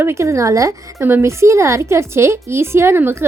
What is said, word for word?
வைக்கிறதுனால நம்ம மிக்சியில் அரைக்கிறச்சே ஈஸியாக நமக்கு